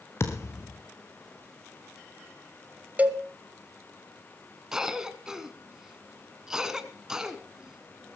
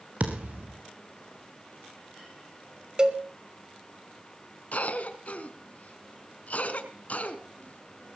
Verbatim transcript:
(no speech)